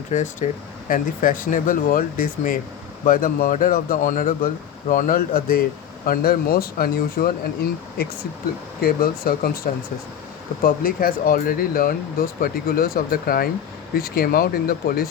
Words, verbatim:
interested and the fashionable world dismayed by the murder of the Honorable Ronald Adair under most unusual and inexplicable circumstances. The public has already learned those particulars of the crime which came out in the police